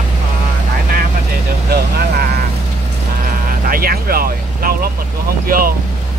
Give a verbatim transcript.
à, Đại Nam thì đường đường là à, đã vắng rồi, lâu lắm mình cũng không vô.